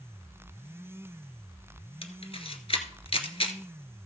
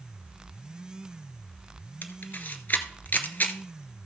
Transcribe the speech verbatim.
(no speech)